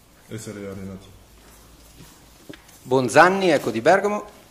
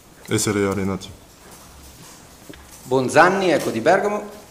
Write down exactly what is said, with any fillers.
Essere arenati. Bonzanni, Eco di Bergamo.